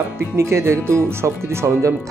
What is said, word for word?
পিকনিকে যেহেতু সব কিছু সরঞ্জাম